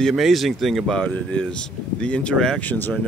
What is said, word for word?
The amazing thing about it is the interactions are